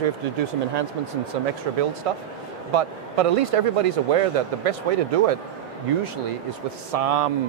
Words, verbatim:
We have to do some enhancements and some extra build stuff, but but at least everybody's aware that the best way to do it usually is with some